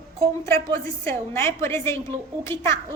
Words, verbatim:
contraposição, né? Por exemplo, o que tá